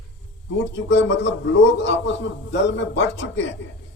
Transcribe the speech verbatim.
टूट चुका है, मतलब लोग आपस में दल में बट चुके हैं।